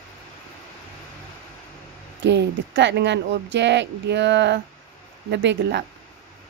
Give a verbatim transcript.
Okey, dekat dengan objek dia lebih gelap.